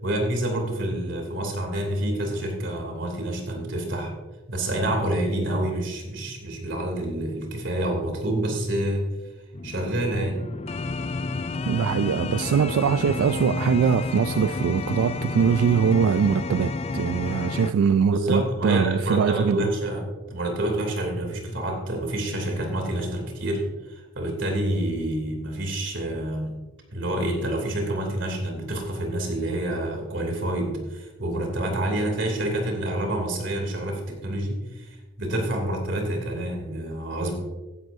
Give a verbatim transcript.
وهي الميزه برضو في ال- في مصر عندنا ان في كذا شركه مالتي ناشونال بتفتح، بس اي نعم قليلين قوي، مش مش مش بالعدد ال- الكفايه او المطلوب، بس شغاله يعني. ده حقيقة، بس أنا بصراحة شايف أسوأ حاجة في مصر في القطاع التكنولوجي هو المرتبات. يعني أنا شايف إن بالظبط، المرتبات ما هي فيه ضعيفة مرتبات جدا. وحشه، مرتبات وحشه لان مفيش قطاعات، مفيش شركات مالتي ناشونال كتير، فبالتالي مفيش آه، اللي هو ايه، انت لو في شركه مالتي ناشونال بتخطف الناس اللي هي كواليفايد ومرتبات عاليه، هتلاقي الشركات اللي اغلبها مصريه اللي شغاله في التكنولوجي بترفع مرتباتها كمان آه، غصب